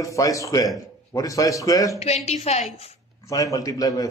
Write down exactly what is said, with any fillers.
five square. What is five square? twenty-five. five multiplied by